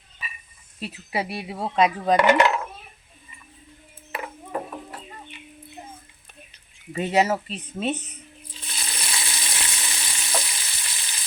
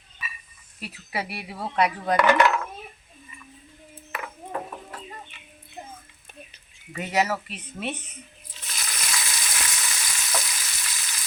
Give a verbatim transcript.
কিছুটা দিয়ে দেবো কাজু বাদাম, ভেজানো কিশমিশ,